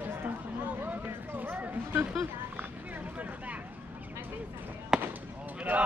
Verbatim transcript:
Just don't come over. There's a place for them.